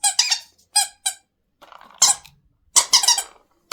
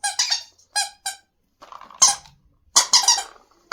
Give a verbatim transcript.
(no speech)